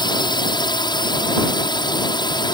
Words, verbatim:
(no speech)